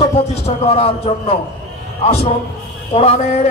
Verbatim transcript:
প্রতিষ্ঠা করার জন্য আসুন কোরআনের